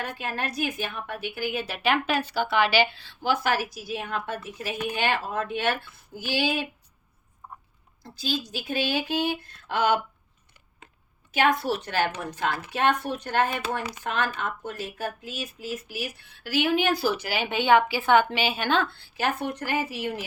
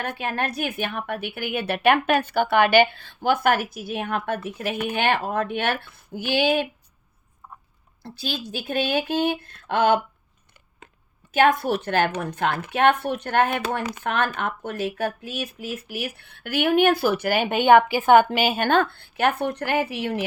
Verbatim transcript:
तरह की एनर्जीज यहाँ पर दिख रही है। द टेम्परेंस का कार्ड है, बहुत सारी चीज़ें यहाँ पर दिख रही है। और डियर ये चीज़ दिख रही है कि आ, क्या सोच रहा है वो इंसान, क्या सोच रहा है वो इंसान आपको लेकर। प्लीज़ प्लीज़ प्लीज़ रियूनियन सोच रहे हैं भाई आपके साथ में, है ना। क्या सोच रहे हैं? रियूनियन।